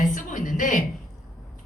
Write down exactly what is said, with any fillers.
쓰고 있는데